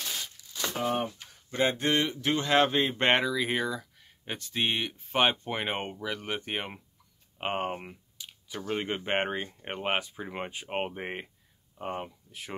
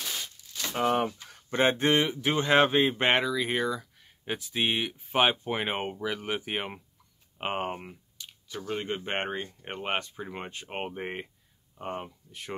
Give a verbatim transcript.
Um, but I do, do have a battery here. It's the five point oh red lithium. Um, it's a really good battery. It lasts pretty much all day. Um, it shows